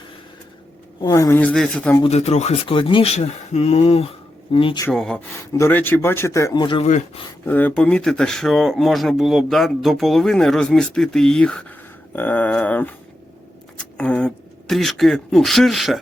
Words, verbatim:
Ой, мені здається, там буде трохи складніше, ну нічого. До речі, бачите, може ви е, помітите, що можна було б да, до половини розмістити їх е, е, трішки ну, ширше,